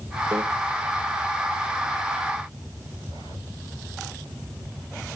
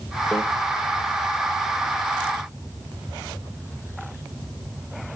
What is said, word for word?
Okay.